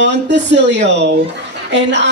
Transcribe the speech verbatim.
Montecillo, and I